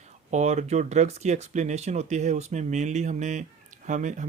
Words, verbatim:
और जो ड्रग्स की एक्सप्लेनेशन होती है उसमें मेनली हमने हमें